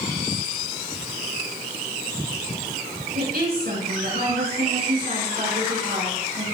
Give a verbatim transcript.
It is something that my husband and his son started to call.